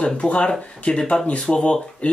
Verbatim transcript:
puchar, kiedy padnie słowo